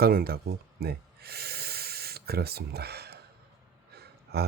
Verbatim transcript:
깎는다고. 네, 그렇습니다.